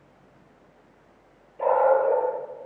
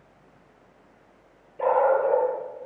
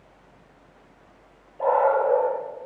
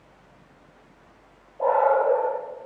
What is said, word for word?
(no speech)